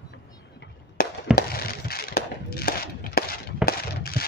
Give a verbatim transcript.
(no speech)